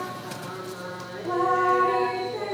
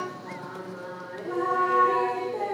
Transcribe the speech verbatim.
(no speech)